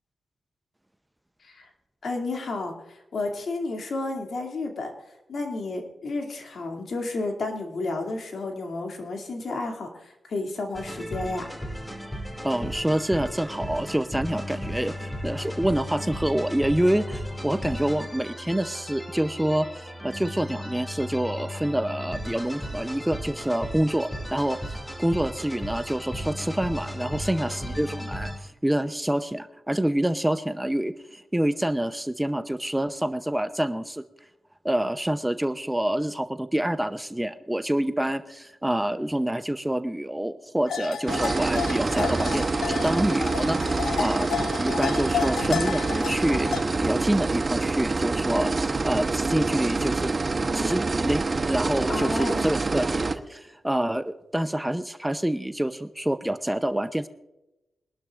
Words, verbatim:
嗯，你好，我听你说你在日本，那你日常就是当你无聊的时候，你有没有什么兴趣爱好可以消磨时间呀？哦，你说这正好就咱俩感觉，呃，问的话正合我意，因为我感觉我每天的事，就说，呃，就做两件事，就分的比较笼统了。一个就是工作，然后工作之余呢，就是说除了吃饭嘛，然后剩下时间就用来娱乐消遣。而这个娱乐消遣呢，因为因为占着时间嘛，就除了上班之外，占用是呃，算是就是说日常活动第二大的时间，我就一般，啊，用来就说旅游，或者就说玩比较宅的玩电子游戏。当然旅游呢，啊，一般就是说分的可能去比较近的地方去，就是说，呃，近距离就是几十米以内，然后就是有这个特点。呃，但是还是还是以就是说比较宅的玩电子